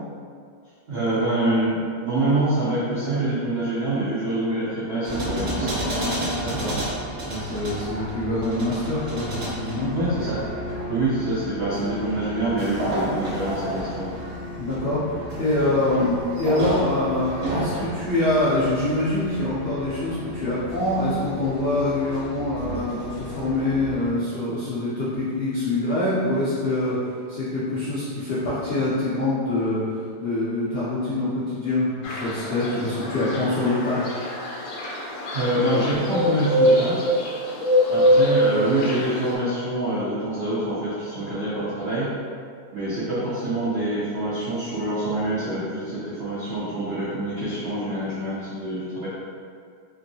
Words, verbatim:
Heu, ben, normalement, c'est un bac plus cinq, le diplôme d'ingénieur, mais vu que j'ai redoublé la prépa, c'est un bac plus six. D'accord. Donc, heu, c'est l'équivalent du master quoi, plus ou moins? Ouais, c'est ça. Oui, oui, c'est ça, c'est bah, c'est le diplôme d'ingénieur, mais enfin, l'équivalent, c'est un master. D'accord. Et heu, et alors, heu, est-ce que tu as je j'imagine qu'il y a encore des choses que tu apprends. Est-ce qu'on t'envoie régulièrement à te former, heu, sur sur des topics X ou Y? Ou est-ce que c'est quelque chose qui fait partie intégrante de de de ta routine au quotidien? Sur ce que ce que tu apprends sur le tas? Heu, alors j'apprends quand même sur le tas. Après, heu, oui, j'ai des formations, heu, de temps à autre, en fait, qui sont encadrées par le travail, mais c'est pas forcément des formations sur le lancement en lui-même, ça va plus être des formations autour de la communication, du management, de du travail.